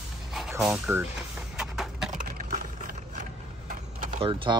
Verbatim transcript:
conquered. Third time